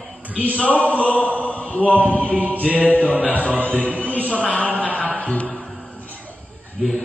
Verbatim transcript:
Iso kok wong pijet to nasodik iso rawon takabur.